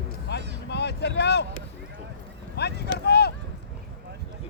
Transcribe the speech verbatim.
Майки, внимавай, Цервял! Майки, Карпов!